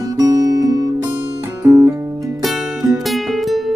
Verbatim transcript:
(no speech)